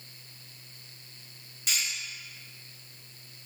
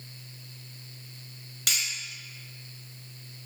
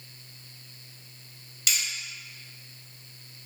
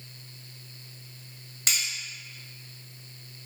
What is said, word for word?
(no speech)